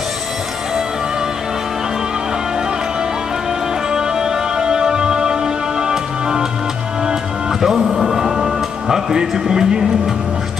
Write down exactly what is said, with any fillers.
Кто ответит мне?